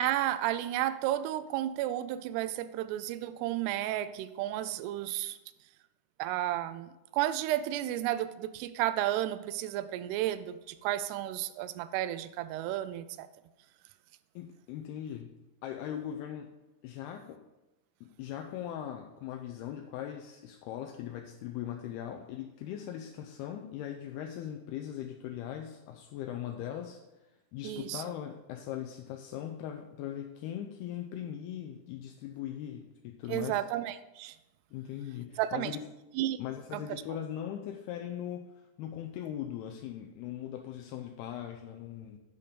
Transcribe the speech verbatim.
alinhar, alinhar todo o conteúdo que vai ser produzido com o M E C, com as, os, a, com as diretrizes, né, do, do que cada ano precisa aprender, do, de quais são os, as matérias de cada ano, etcétera. Entendi. Aí, aí o governo já, já com, a, com uma visão de quais escolas que ele vai distribuir material, ele cria essa licitação e aí diversas empresas editoriais, a sua era uma delas, disputavam Isso. essa licitação para ver quem que ia imprimir e distribuir e tudo Exatamente. mais. Entendi. Exatamente. Mas, e... mas essas editoras não interferem no, no conteúdo, assim, não muda a posição de página, não...